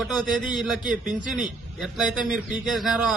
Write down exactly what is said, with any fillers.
ఒకటో తేదీ వీళ్ళకి పింఛని ఎట్లయితే మీరు పీకేసినారో